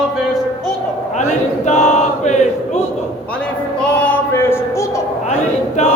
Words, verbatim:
Alif, Ta, Pes, Uto. Alif, Ta, Pes, Uto. Alif, Ta.